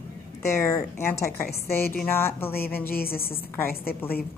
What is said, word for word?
they're antichrist. They do not believe in Jesus as the Christ. They believe